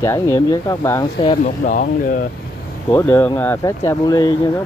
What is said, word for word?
Trải nghiệm với các bạn xem một đoạn của đường Phetchaburi như các